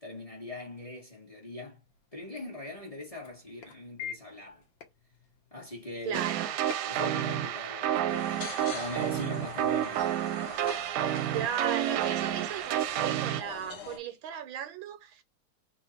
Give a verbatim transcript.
terminaría inglés en teoría. Pero inglés en realidad no me interesa recibir, a mí me interesa hablar. Así que... Claro. Claro, eso, eso con, la, con el estar hablando